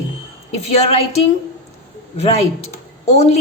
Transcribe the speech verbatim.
If you are writing, write only